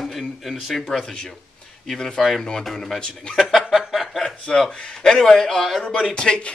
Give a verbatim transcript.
in, in the same breath as you, even if I am the one doing the mentioning. So, anyway, uh, everybody take care.